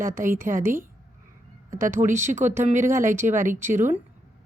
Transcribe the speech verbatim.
आता इथे आधी आता थोडीशी कोथिंबीर घालायची बारीक चिरून